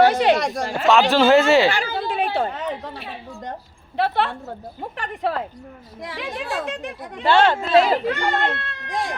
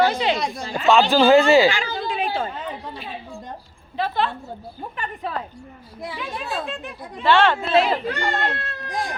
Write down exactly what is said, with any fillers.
পাঁচজন হয়েছে মুখটা দিছ